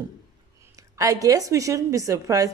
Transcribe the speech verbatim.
I guess we shouldn't be surprised